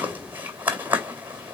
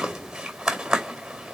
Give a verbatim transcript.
(no speech)